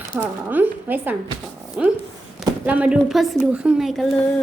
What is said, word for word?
ของไว้สั่งของเรามาดูพัสดุข้างในกันเลย